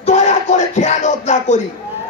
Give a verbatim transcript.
দয়া করে খেয়ানত না করি।